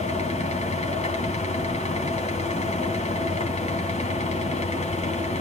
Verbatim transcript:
(no speech)